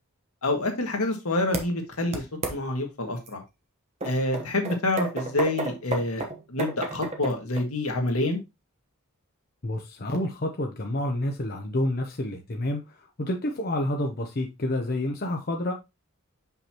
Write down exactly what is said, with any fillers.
أوقات الحاجات الصغيرة دي بتخلّي صوتنا يوصل أسرع. آآ تحب تعرف إزاي آآ نبدأ خطوة زي دي عمليًا؟ بُص، أول خطوة تجمّعوا الناس اللي عندهم نفس الاهتمام وتتفقوا على هدف بسيط كده زي مساحة خضراء